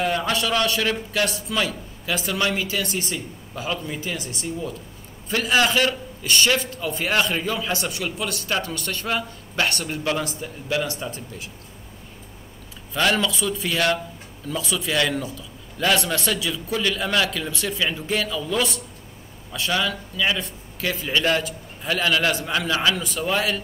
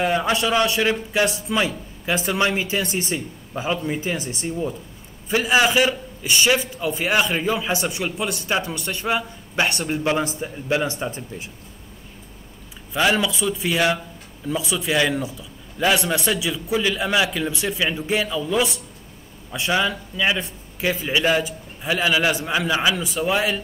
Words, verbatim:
عشرة شربت كاسة مي، كاسة المي مئتين سي سي، بحط مئتين سي سي ووتر. في الاخر الشيفت او في اخر اليوم حسب شو البوليسي بتاعت المستشفى بحسب البالانس البالانس بتاعت البيشنت. فالمقصود فيها المقصود في هاي النقطة لازم اسجل كل الاماكن اللي بصير في عنده جين او لوس عشان نعرف كيف العلاج. هل انا لازم امنع عنه السوائل